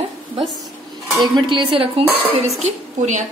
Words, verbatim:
बस एक मिनट के लिए इसे रखूंगी, फिर इसकी पूरियां